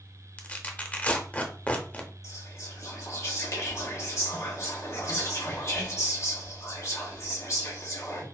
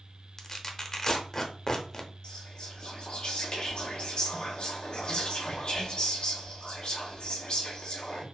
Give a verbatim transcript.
Just get worried. It's not. It's just right. Change.